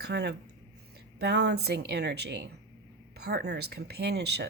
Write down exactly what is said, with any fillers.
kind of balancing energy, partners, companionship,